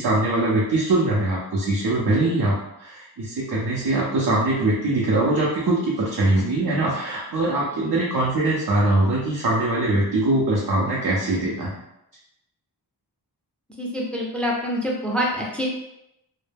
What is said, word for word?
सामने वाला व्यक्ति सुन रहा है आपको शीशे में, भले ही आप इसे करने से आपको सामने एक व्यक्ति दिख रहा होगा जो आपकी खुद की परछाई होगी, है ना? मगर आपके अंदर एक कॉन्फिडेंस आ रहा होगा कि सामने वाले व्यक्ति को वो प्रस्तावना कैसे देना है। जी, जी, बिल्कुल, आपने मुझे बहुत अच्छी